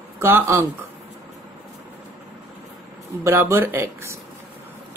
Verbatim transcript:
का अंक बराबर एक्स।